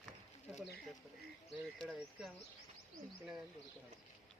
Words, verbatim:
చెప్పలేదు. మేము ఇక్కడ వెతికాము, ఎక్కినా కానీ దొరికాము.